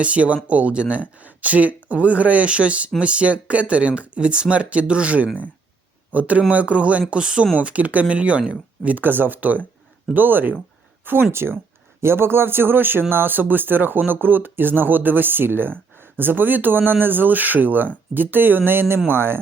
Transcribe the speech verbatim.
месьє Ван Олдіне? Чи виграє щось месьє Кеттерінг від смерті дружини? Отримує кругленьку суму в кілька мільйонів, відказав той. Доларів? Фунтів. Я поклав ці гроші на особистий рахунок Рут із нагоди весілля. Заповіту вона не залишила, дітей у неї немає.